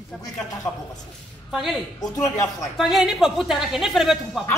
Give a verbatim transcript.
Ko i ka taa ka bɔ ka so. Fankelen. O tura de y'a fura ye. Fankelen ni papu taara kɛ ne fɛnɛ bɛ tugu papu.